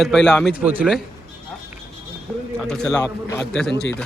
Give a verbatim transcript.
पहिला आम्हीच पोचलोय आता. चला आत्या त्यांच्या इथं